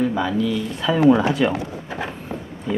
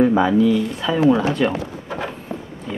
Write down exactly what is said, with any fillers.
많이 사용을 하죠.